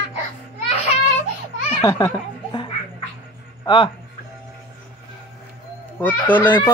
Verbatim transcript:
Ah, putol na po.